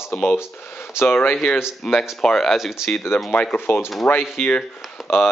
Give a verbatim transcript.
the most. So right here is next part. As you can see, there are microphones right here. Uh,